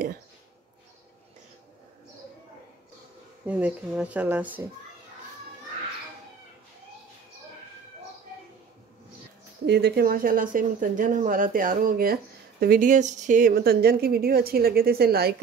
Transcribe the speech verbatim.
ये देखें माशाल्लाह से। ये देखें माशाल्लाह से मतंजन हमारा तैयार हो गया। तो वीडियो अच्छी मतंजन की वीडियो अच्छी लगे तो इसे लाइक